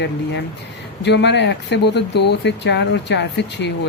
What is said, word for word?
कर ली है। जो हमारा एक्स है वो तो दो से चार और चार से छः हो